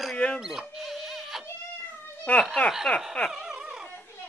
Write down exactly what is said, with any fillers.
riendo.